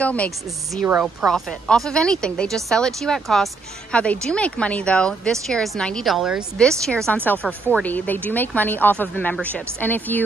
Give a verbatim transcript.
makes zero profit off of anything. They just sell it to you at cost. How they do make money though, this chair is ninety dollars. This chair is on sale for forty dollars. They do make money off of the memberships. And if you